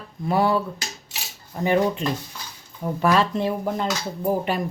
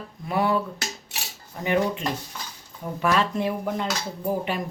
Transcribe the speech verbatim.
મગ અને રોટલી. ભાત ને એવું બનાવીશ તો બહુ ટાઈમ